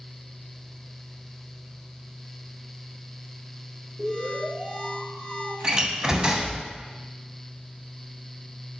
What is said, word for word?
(no speech)